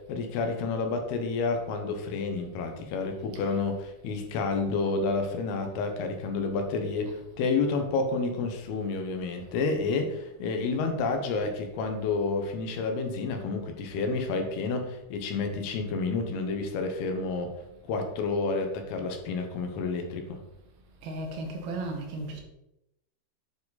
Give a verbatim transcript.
ricaricano la batteria quando freni, in pratica, recuperano il caldo dalla frenata caricando le batterie, ti aiuta un po' con i consumi ovviamente e eh, il vantaggio è che quando finisce la benzina comunque ti fermi, fai il pieno e ci metti cinque minuti, non devi stare fermo quattro ore ad attaccare la spina come con l'elettrico. Eh, che anche quello non è che mi piace.